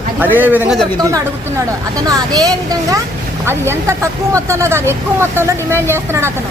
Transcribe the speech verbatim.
అదే విధంగా జరిగింది అడుగుతున్నాడు అతను. అదే విధంగా అది ఎంత తక్కువ మొత్తంలో కాదు, ఎక్కువ మొత్తంలో డిమాండ్ చేస్తున్నాడు అతను.